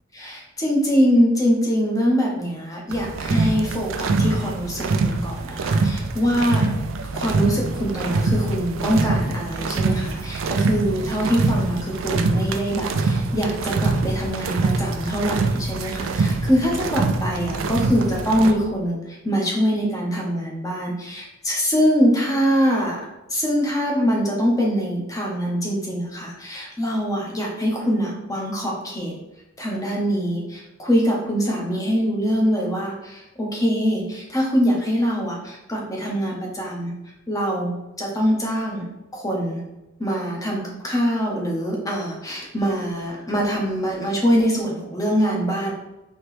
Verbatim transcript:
จริง ๆ จริง ๆ เรื่องแบบเนี้ยอยากให้โฟกัสที่ความรู้สึกคุณก่อนนะคะว่า ความรู้สึกคุณตอนนี้คือคุณต้องการอะไร ใช่ไหมคะ แต่คือเท่าที่ฟังมาคือคุณไม่ได้แบบอยากจะกลับไปทำงานประจำเท่าไรใช่ไหมคะ คือถ้าจะกลับไปอะก็คือจะต้องมีคนมาช่วยในการทำงานบ้าน ซ ซึ่งถ้า ซึ่งถ้ามันจะต้องเป็นในทางนั้นจริง ๆ อะค่ะ เราอะอยากให้คุณน่ะวางขอบเขตทางด้านนี้ คุยกับคุณสามีให้รู้เรื่องเลยว่า โอเค ถ้าคุณอยากให้เราอะกลับไปทำงานประจำ เราจะต้องจ้างคนมาทำกับข้าว หรือ อ่า มา มาทำ มา มาช่วยในส่วนของเรื่องงานบ้าน